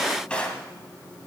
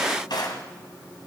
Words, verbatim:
(no speech)